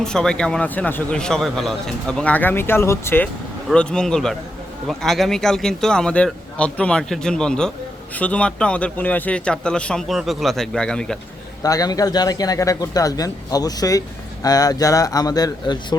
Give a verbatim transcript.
সবাই কেমন আছেন? আশা করি সবাই ভালো আছেন। এবং আগামীকাল হচ্ছে রোজ মঙ্গলবার এবং আগামীকাল কিন্তু আমাদের অত্র মার্কেট জোন বন্ধ, শুধুমাত্র আমাদের পূর্ণিমাসের চারতলা সম্পূর্ণরূপে খোলা থাকবে আগামীকাল। তো আগামীকাল যারা কেনাকাটা করতে আসবেন অবশ্যই যারা আমাদের